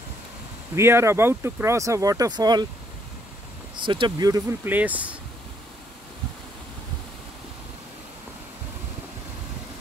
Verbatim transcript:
We are about to cross a waterfall. Such a beautiful place.